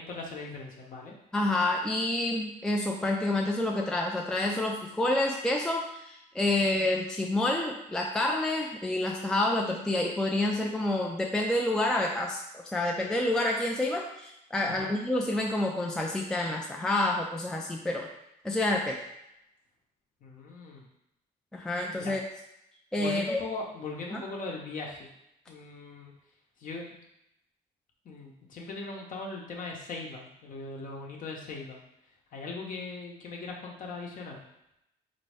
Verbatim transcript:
Esto le hace la diferencia, ¿vale? Ajá, y eso, prácticamente eso es lo que trae. O sea, trae eso, los frijoles, queso, eh, el chismol, la carne y las tajadas o la tortilla. Y podrían ser como, depende del lugar, a ver, as- o sea, depende del lugar aquí en Ceiba. a- Algunos lo sirven como con salsita en las tajadas o cosas así, pero eso ya depende. Mm, Ajá, ya. entonces, Volviendo un eh, poco, volviendo un poco a lo del viaje. mm, yo mm, siempre te he preguntado el tema de Ceiba, lo, lo bonito de Ceiba. ¿Hay algo que, que me quieras contar adicional?